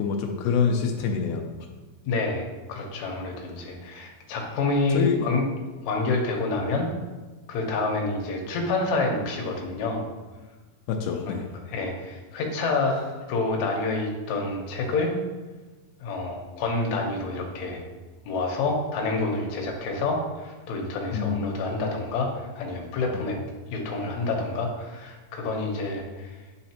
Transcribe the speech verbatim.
뭐 좀 그런 시스템이네요. 네, 그렇죠. 아무래도 이제 작품이 저희 완, 완결되고 나면 그 다음에는 이제 출판사의 몫이거든요. 맞죠? 네. 네, 회차로 나뉘어 있던 책을 어, 권 단위로 이렇게 모아서 단행본을 제작해서 또 인터넷에 음. 업로드한다던가 아니면 플랫폼에 유통을 한다던가 그건 이제